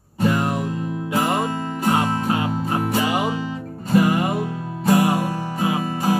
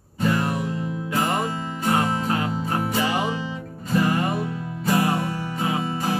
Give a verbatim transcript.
down, down, up, up, up, down, down, down, up, up.